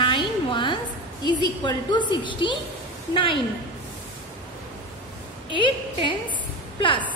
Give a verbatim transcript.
nine ones is equal to sixty-nine. eight tens plus